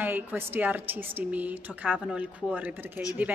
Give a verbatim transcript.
Questi artisti mi toccavano il cuore perché diventano